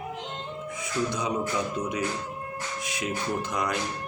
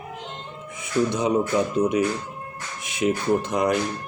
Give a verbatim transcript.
শুধালো কাতরে সে কোথায়?